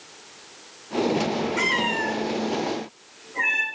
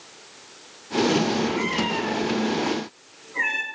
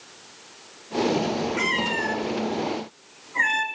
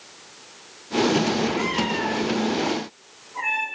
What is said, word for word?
(no speech)